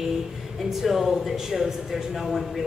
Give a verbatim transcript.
until it shows that there's no one really